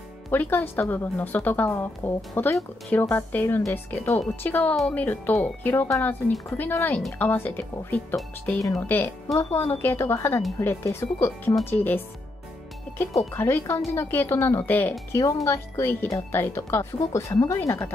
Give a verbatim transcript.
折り返した部分の外側はこう程よく広がっているんですけど、内側を見ると広がらずに首のラインに合わせてこうフィットしているので、ふわふわの毛糸が肌に触れてすごく気持ちいいです。で結構軽い感じの毛糸なので、気温が低い日だったりとかすごく寒がりな方